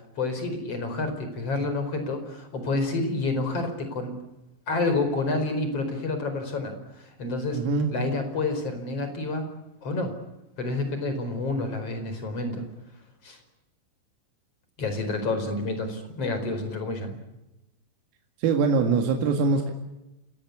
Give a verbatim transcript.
Puedes ir y enojarte y pegarle a un objeto, o puedes ir y enojarte con algo, con alguien y proteger a otra persona. Entonces, uh-huh. la ira puede ser negativa o no, pero es depende de cómo uno la ve en ese momento. Y así entre todos los sentimientos negativos, entre comillas. Sí, bueno, nosotros somos